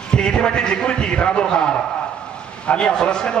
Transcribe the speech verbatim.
Kiti mati jikuri tiga ratus dolar. Kami asolas kan